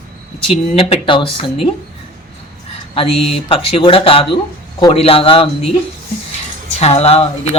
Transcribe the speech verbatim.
చిన్న పెట్ట వస్తుంది. అది పక్షి కూడా కాదు, కోడిలాగా ఉంది. చాలా ఇదిగా